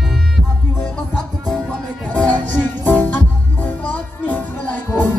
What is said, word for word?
Have you ever stopped to think what make a girl cheat? And have you ever sneaked me like home?